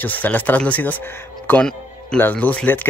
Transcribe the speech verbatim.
las traslúcidos con las luz L E D que